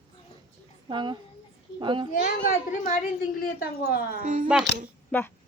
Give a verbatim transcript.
வாங்க வாங்க. ஏன் காயத்ரி மடியில் திங்கலையே தங்கம்? வா வா